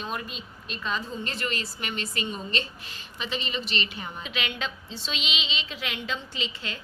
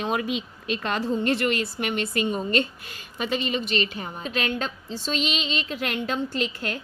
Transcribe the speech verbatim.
और भी एक आध होंगे जो इसमें मिसिंग होंगे, मतलब ये लोग जेठ हैं हमारे। रैंडम सो ये एक रैंडम क्लिक है